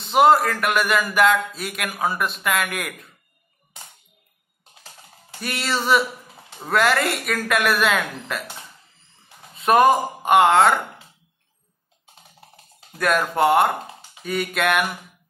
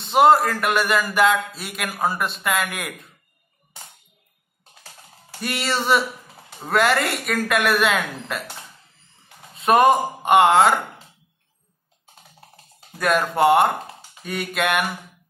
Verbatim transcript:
so intelligent that he can understand it. He is very intelligent. So or therefore he can